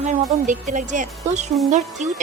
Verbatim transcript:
মতন দেখতে লাগছে, এত সুন্দর কিউট